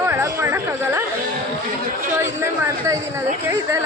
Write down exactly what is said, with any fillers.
ಒಳಗೆ ಮಾಡೋಕ್ಕಾಗಲ್ಲ, ಸೊ ಇಲ್ಲೇ ಮಾಡ್ತಾ ಇದ್ದೀನಿ. ಅದಕ್ಕೆ ಇದೆಲ್ಲ